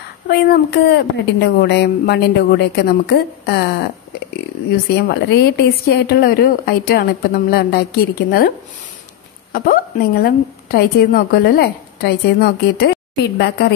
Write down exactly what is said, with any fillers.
അപ്പോൾ ഇത് നമുക്ക് ബ്രെഡിൻ്റെ കൂടെയും ബണ്ണിൻ്റെ കൂടെയൊക്കെ നമുക്ക് യൂസ് ചെയ്യാൻ വളരെ ടേസ്റ്റി ആയിട്ടുള്ള ഒരു ഐറ്റമാണ് ഇപ്പം നമ്മൾ ഉണ്ടാക്കിയിരിക്കുന്നത്. അപ്പോൾ നിങ്ങളും ട്രൈ ചെയ്ത് നോക്കുമല്ലോ അല്ലേ? ട്രൈ ചെയ്ത് നോക്കിയിട്ട് ഫീഡ്ബാക്ക് അറിയാം.